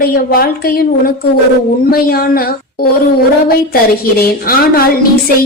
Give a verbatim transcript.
வாழ்க்கையில் உனக்கு ஒரு உண்மையான ஒரு உறவை தருகிறேன். ஆனால் நீ செய்